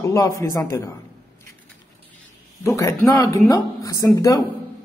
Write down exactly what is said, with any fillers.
الله في لي زانتيغرال. دوك عندنا قلنا خاصنا نبداو